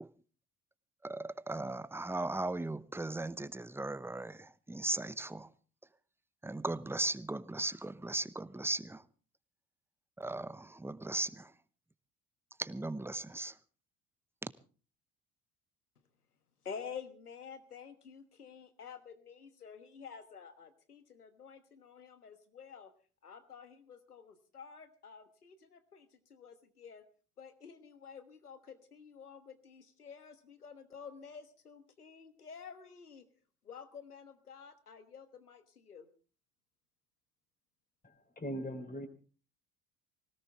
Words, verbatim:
uh, how how you present it is very, very insightful. And God bless you. God bless you. God bless you. God bless you. Uh, God bless you. Kingdom blessings. Amen. Thank you, King Ebenezer. He has a, a teaching anointing on him as well. I thought he was going to start uh, teaching and preaching to us again. But anyway, we're going to continue on with these shares. We're going to go next to King Gary. Welcome, man of God. I yield the mic to you. Kingdom greet.